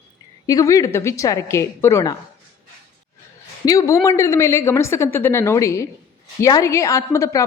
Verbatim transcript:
ಈಗ ವಿಡುದ ವಿಚಾರಕ್ಕೆ ಬರೋಣ. ನೀವು ಭೂಮಂಡಲದ ಮೇಲೆ ಗಮನಿಸ್ತಕ್ಕಂಥದ್ದನ್ನು ನೋಡಿ, ಯಾರಿಗೆ ಆತ್ಮದ ಪ್ರಾಪ್ತಿ